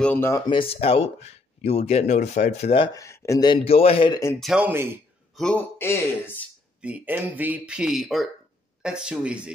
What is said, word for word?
will not miss out. You will get notified for that. And then go ahead and tell me who is the M V P, or that's too easy.